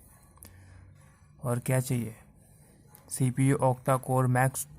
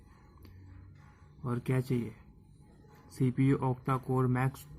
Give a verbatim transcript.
और क्या चाहिए, C P U octa core max